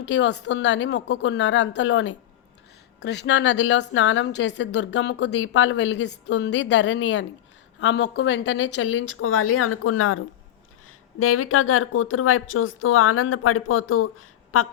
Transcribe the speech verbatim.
కి వస్తుందని మొక్కుకున్నారు. అంతలోనే కృష్ణానదిలో స్నానం చేసి దుర్గమ్మకు దీపాలు వెలిగిస్తుంది ధరణి అని ఆ మొక్కు వెంటనే చెల్లించుకోవాలి అనుకున్నారు. దేవిక గారు కూతురు వైపు చూస్తూ ఆనందపడిపోతూ